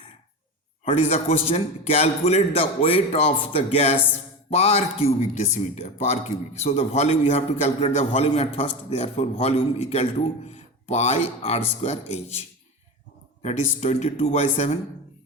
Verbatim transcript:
What is the question? Calculate the weight of the gas per cubic decimeter, per cubic. So the volume, you have to calculate the volume at first. Therefore, volume equal to pi r square h. That is twenty-two by seven.